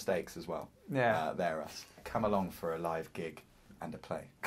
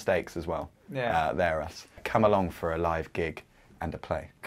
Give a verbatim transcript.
Stakes as well. Yeah. Uh, they're us. Come along for a live gig and a play.